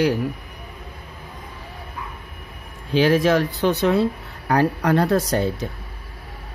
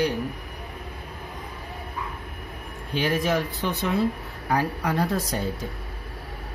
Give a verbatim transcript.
Then here is also showing and another side.